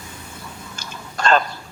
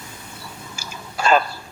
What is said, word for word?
ครับ